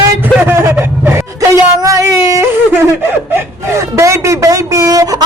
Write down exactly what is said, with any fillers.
Kaya nga eh. Baby, baby.